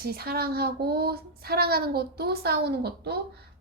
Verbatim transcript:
사랑하고 사랑하는 것도 싸우는 것도